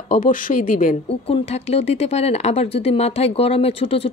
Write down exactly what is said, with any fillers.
অবশ্যই দিবেন। উকুন থাকলেও দিতে পারেন, আবার যদি মাথায় গরমে ছোট ছোট